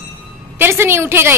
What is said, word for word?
तेरे से नहीं उठेगा।